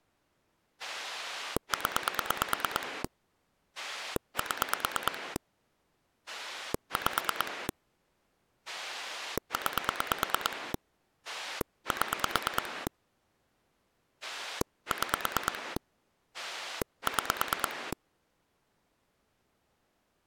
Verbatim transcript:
(no speech)